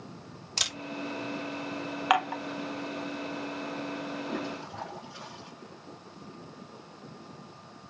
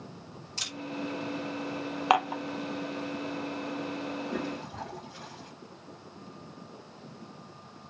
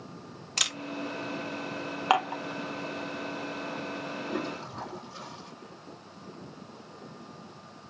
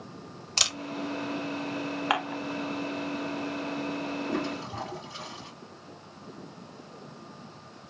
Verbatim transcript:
(no speech)